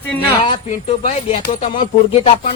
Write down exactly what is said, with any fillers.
પિન્ટુભાઈ બે તો તમારે પુરગીત આપવાનું